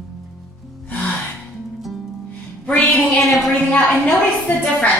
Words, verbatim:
Breathing in and breathing out, and notice the difference.